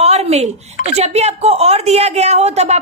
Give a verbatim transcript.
और मेल। तो जब भी आपको और दिया गया हो तब आप